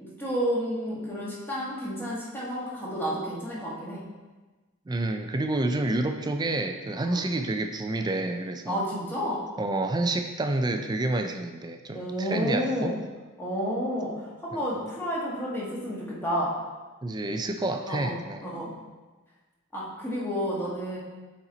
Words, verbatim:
좀 그런 식당 괜찮은 식당 한번 가도 나도 괜찮을 것 같긴 해. 음, 그리고 요즘 유럽 쪽에 그 어. 한식이 되게 붐이래. 아, 그래서, 진짜? 어, 한식당들 되게 많이 생긴대. 좀 트렌디한 오, 거? 어, 한번 음, 프라이도 그런 데 있었으면 좋겠다. 이제 있을 것 어, 같아. 어, 어, 어. 아, 그리고 너는